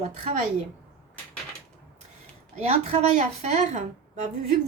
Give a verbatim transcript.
dois travailler. Il y a un travail à faire, bah, vu, vu que